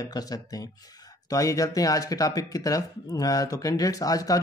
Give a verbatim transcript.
कर सकते हैं। तो आइए चलते हैं आज के टॉपिक की तरफ। तो कैंडिडेट्स, आज का